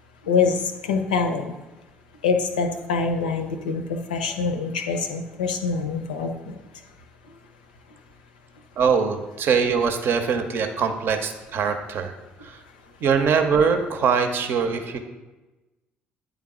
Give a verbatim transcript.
was compelling. It's that fine line between professional interest and personal involvement. Oh, Teo was definitely a complex character. You're never quite sure if you